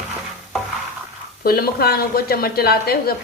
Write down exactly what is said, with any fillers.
full मखानों को चम्मच चलाते हुए